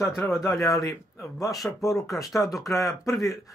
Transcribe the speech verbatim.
šta treba dalje, ali vaša poruka šta do kraja, prvi